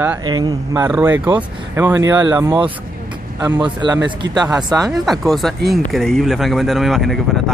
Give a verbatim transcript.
En Marruecos hemos venido a la mosca, a la mezquita Hassan. Es una cosa increíble, francamente no me imaginé que fuera tan